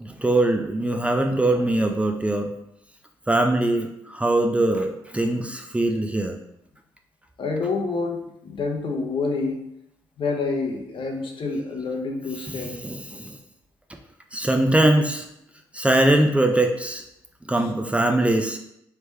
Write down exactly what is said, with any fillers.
told you haven't told me about your family, how the things feel here. I don't want them to worry when I am still learning to stand. Sometimes silence protects com- families